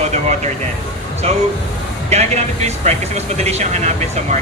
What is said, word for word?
the water din. So, kaya ginamit ko yung Sprite kasi mas madali siyang hanapin sa market.